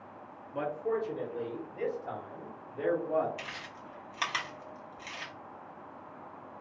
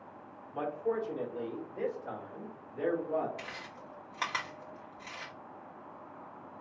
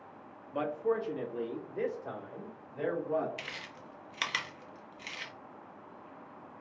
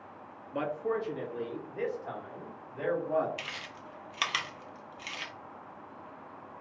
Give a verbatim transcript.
But fortunately, this time, there was.